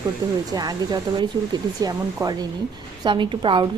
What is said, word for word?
করতে হয়েছে। আগে যতবারই চুল কেটেছি এমন করেনি, তো আমি একটু প্রাউড